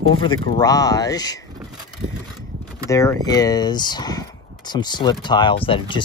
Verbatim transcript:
over the garage, there is some slip tiles that have just